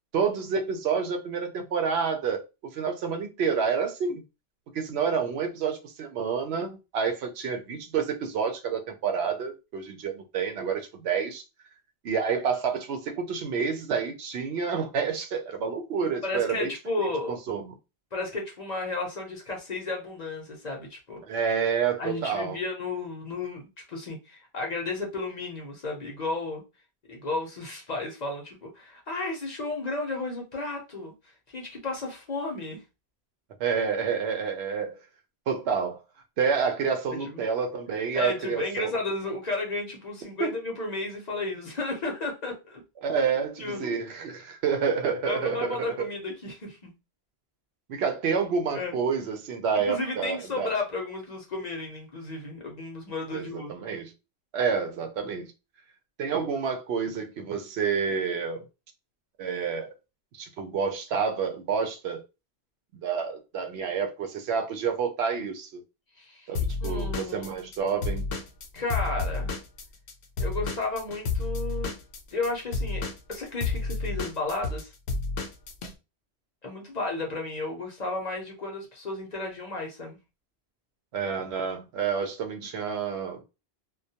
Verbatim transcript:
todos os episódios da primeira temporada, o final de semana inteiro. Aí era assim, porque senão era um episódio por semana, aí tinha vinte e dois episódios cada temporada, que hoje em dia não tem, agora é tipo dez. E aí passava, tipo, não sei quantos meses, aí tinha o resto, era uma loucura. Parece tipo, era que é, tipo, de consumo. Parece que é tipo uma relação de escassez e abundância, sabe? Tipo, é, total. A gente vivia no, no, tipo assim, agradeça pelo mínimo, sabe? Igual, igual os pais falam, tipo, ah, esse deixou um grão de arroz no prato, gente que passa fome. É, é, é, é, total. Até a criação é, tipo, Nutella também. É, a tipo, criação... é engraçado, às vezes o cara ganha tipo cinquenta mil por mês e fala isso. É, tipo assim. Vai mandar comida aqui. Mica, tem alguma é. coisa assim da inclusive, época... Inclusive tem que sobrar da... para algumas pessoas comerem, né? Inclusive, alguns moradores de rua. Exatamente. É, exatamente. Tem alguma coisa que você é, tipo, gostava, gosta da, da minha época? Você assim, ah, podia voltar a isso. Sabe, tipo, hum. você é mais jovem. Cara, eu gostava muito... Eu acho que assim, essa crítica que você fez das baladas é muito válida pra mim. Eu gostava mais de quando as pessoas interagiam mais, sabe? É, né? É, eu acho que também tinha...